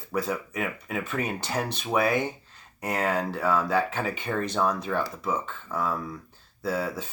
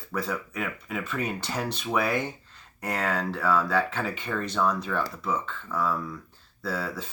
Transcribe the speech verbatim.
with a in a, in a pretty intense way, and um, that kind of carries on throughout the book. Um, the the